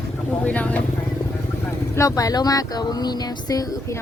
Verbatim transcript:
พี่น้องเลยเราไปเรามากก็บ่มีแนวซื้อพี่น้อง